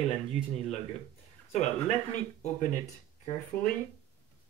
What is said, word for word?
and Utini logo. So well, let me open it carefully.